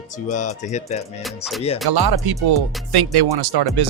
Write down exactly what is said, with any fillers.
to uh, to hit that, man. So yeah. A lot of people think they want to start a business